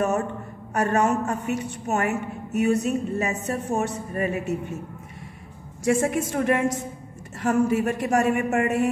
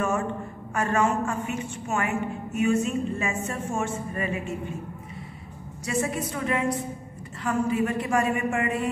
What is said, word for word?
dot around a fixed point using lesser force relatively। जैसा कि students हम river के बारे में पढ़ रहे हैं,